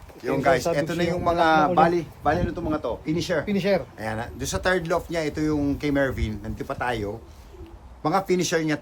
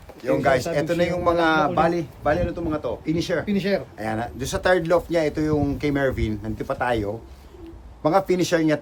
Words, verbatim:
Yung guys, ito na yung mga, bali, bali ano itong mga to? Finisher. Finisher. Ayan, doon sa third loft niya, ito yung kay Mervin, nandito pa tayo. Mga finisher niya